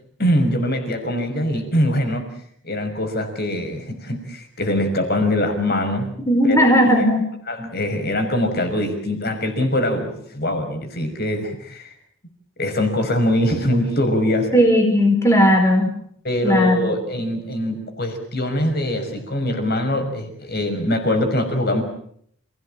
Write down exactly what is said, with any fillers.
Yo me metía con ellas y bueno, eran cosas que, que se me escapan de las manos, pero eh, eran como que algo distinto. En aquel tiempo era, wow, sí que eh, son cosas muy, muy turbias. Sí, claro, claro. Pero en, en cuestiones de así con mi hermano, eh, eh, me acuerdo que nosotros jugamos.